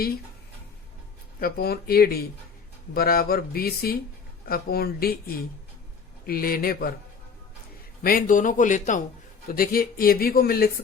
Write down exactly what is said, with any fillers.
upon A D बराबर B C upon D E लेने पर मैं इन दोनों को लेता हूं तो देखिए ए बी को मैं लिख